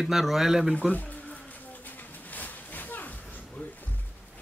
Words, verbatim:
कितना रॉयल है बिल्कुल।